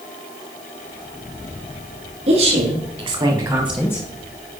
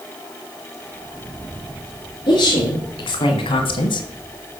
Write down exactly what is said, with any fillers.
Is she? Exclaimed Constance.